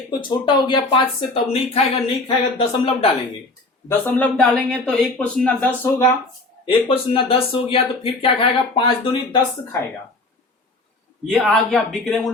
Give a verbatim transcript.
एक तो छोटा हो गया पांच से, तब नहीं खाएगा, नहीं खाएगा दशमलव डालेंगे, दशमलव डालेंगे तो एक पर शून्य दस होगा, एक पर शून्य दस हो गया तो फिर क्या खाएगा, पांच दूनी दस खाएगा। ये आ गया विक्रय मूल्य।